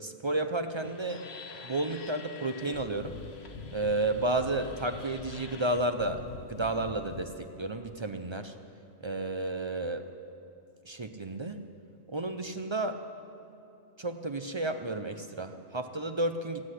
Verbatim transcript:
Spor yaparken de bol miktarda protein alıyorum. Ee, bazı takviye edici gıdalar da, gıdalarla da destekliyorum. Vitaminler ee, şeklinde. Onun dışında çok da bir şey yapmıyorum ekstra. Haftada dört gün